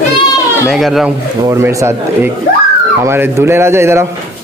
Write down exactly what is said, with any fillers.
मैं कर रहा हूँ और मेरे साथ एक हमारे दूल्हे राजा, इधर आओ।